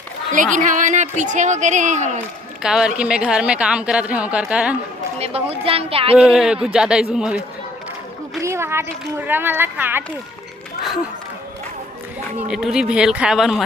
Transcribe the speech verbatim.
लेकिन हम ना पीछे हो गए हैं हम कावर की मैं घर में काम करत रहे होकर कारण मैं बहुत जान के आगे कुछ ज्यादा ही झूम गए कुकरी वहां मुर्रा वाला खाते ये टूरी भेल खाए बर